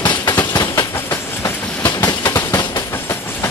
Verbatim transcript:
(no speech)